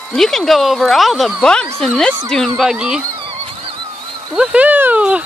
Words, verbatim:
You can go over all the bumps in this dune buggy. Woohoo!